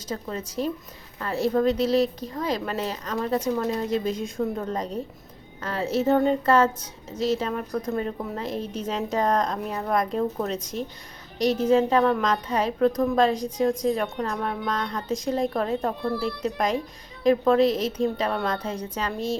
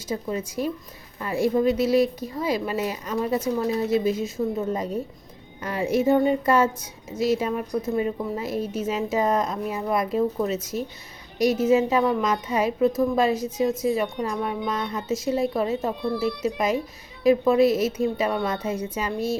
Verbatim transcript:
চেষ্টা করেছি। আর এইভাবে দিলে কি হয়, মানে আমার কাছে মনে হয় যে বেশি সুন্দর লাগে। আর এই ধরনের কাজ যে এটা আমার প্রথম এরকম না, এই ডিজাইনটা আমি আরও আগেও করেছি। এই ডিজাইনটা আমার মাথায় প্রথমবার এসেছে হচ্ছে যখন আমার মা হাতে সেলাই করে তখন দেখতে পাই, এরপরে এই থিমটা আমার মাথায় এসেছে। আমি